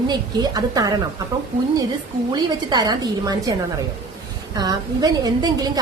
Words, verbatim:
കുഞ്ഞിക്ക് അത് തരണം. അപ്പം കുഞ്ഞിത് സ്കൂളിൽ വെച്ച് തരാൻ തീരുമാനിച്ച എന്താണെന്നറിയോ, ഇവൻ എന്തെങ്കിലും